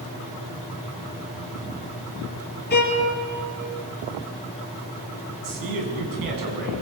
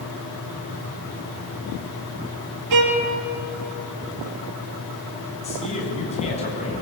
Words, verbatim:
See if you can't arrange.